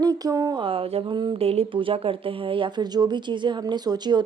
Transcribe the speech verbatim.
नहीं क्यों अ, जब हम डेली पूजा करते हैं या फिर जो भी चीज़ें हमने सोची होती